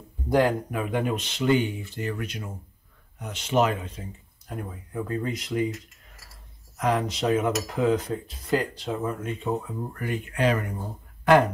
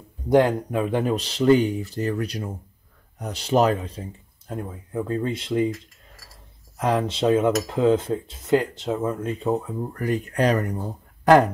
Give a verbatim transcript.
then, no, then he'll sleeve the original uh, slide, I think. Anyway, it'll be re-sleeved, and so you'll have a perfect fit, so it won't leak, or, leak air anymore. And